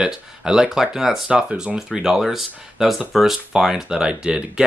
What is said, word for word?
it. I like collecting that stuff. It was only three dollars. That was the first find that I did get.